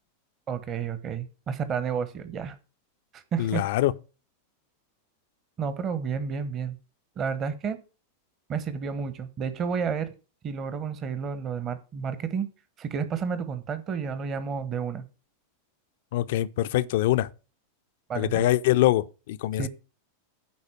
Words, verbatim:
Ok, ok. Va a cerrar negocio, ya. Claro. No, pero bien, bien, bien. La verdad es que me sirvió mucho. De hecho, voy a ver si logro conseguirlo lo de mar- marketing. Si quieres, pásame tu contacto y ya lo llamo de una. Ok, perfecto, de una. Para Vale, que te haga ahí pues. el logo y comienza. Sí.